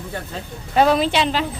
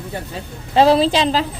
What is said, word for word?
เราบอกมิจันปะ